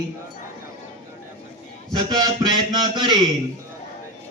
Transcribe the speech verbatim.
सतत प्रयत्न करेन।